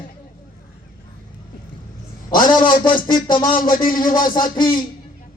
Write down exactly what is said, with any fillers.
આનામાં ઉપસ્થિત તમામ વડીલ યુવા સાથી